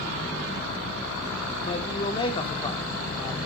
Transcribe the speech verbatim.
Maybe you'll make up a